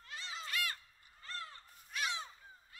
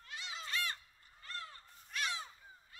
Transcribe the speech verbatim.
(no speech)